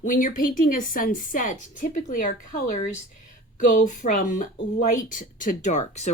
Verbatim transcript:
When you're painting a sunset, typically our colors go from light to dark. So